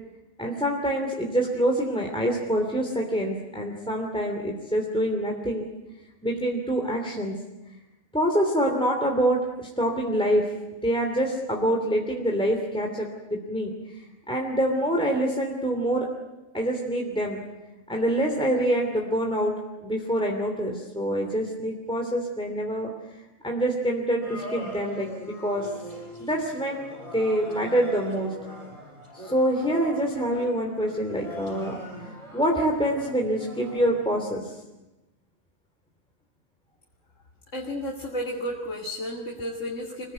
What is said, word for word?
And sometimes it's just closing my eyes for a few seconds, and sometimes it's just doing nothing between two actions. Pauses are not about stopping life, they are just about letting the life catch up with me. And the more I listen to, more I just need them. And the less I react, the burnout before I notice. So I just need pauses whenever I'm just tempted to skip them, like because that's when they matter the most. So here I just have you one question, like uh, what happens when you skip your pauses? I think that's a very good question because when you skip